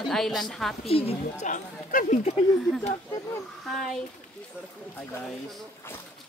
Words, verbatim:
Island hopping. Hi. Hi guys.